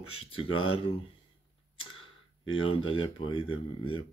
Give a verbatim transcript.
Puši cigaru i onda lijepo idem lijepo